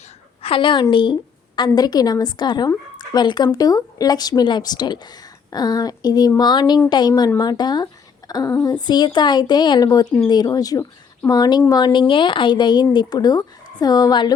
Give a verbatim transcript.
Hello అండి, అందరికీ నమస్కారం. Welcome to Lakshmi life style. ఇది మార్నింగ్ టైం అన్నమాట. సీత అయితే వెళ్ళబోతుంది ఈరోజు. మార్నింగ్ మార్నింగే ఐదు అయ్యింది ఇప్పుడు. సో వాళ్ళు